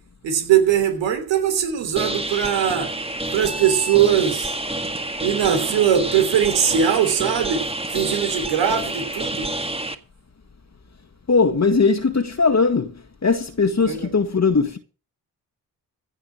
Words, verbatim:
Esse bebê reborn estava sendo usado para as pessoas ir na fila preferencial, sabe? Fingindo de grávida e tudo. Pô, mas é isso que eu tô te falando. Essas pessoas que estão furando fila